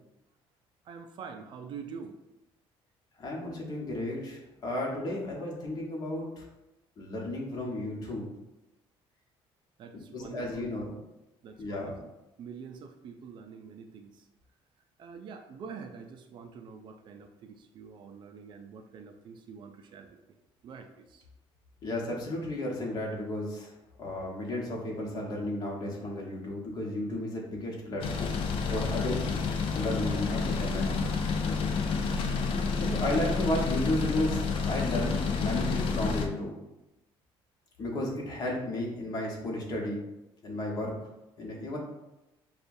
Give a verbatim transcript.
I am fine. How do you do? I am also doing great. Uh, today I was thinking about learning from YouTube That is because, as you wonderful. know, That's yeah, wonderful. Millions of people learning many things. Uh, yeah, go ahead. I just want to know what kind of things you are learning and what kind of things you want to share with me. Go ahead, please. yes, absolutely, you are saying right because uh, millions of people are learning nowadays from the YouTube because YouTube is the biggest platform for adult learning entertainment. So I like to watch videos because I learn many things from the YouTube because it helped me in my school study, in my work, in even